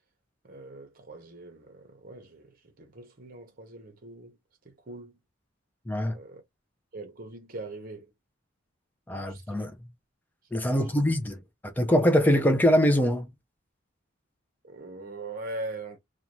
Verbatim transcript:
Euh, troisième, euh, ouais, j'ai j'ai des bons souvenirs en troisième et tout. C'était cool. Ouais. Euh, Il y a le Covid qui est arrivé. Ah, le J'étais fameux, le j'étais- fameux j'étais- Covid. Ah, t'as quoi, après, t'as fait l'école que à la maison, hein. Ouais,